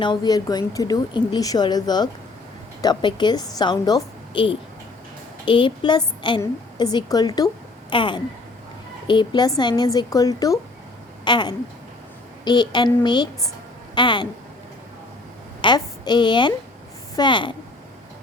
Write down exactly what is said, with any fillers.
Now we are going to do English oral work. Topic is sound of A. A plus N is equal to an. A plus N is equal to an. A N makes an. F A N fan.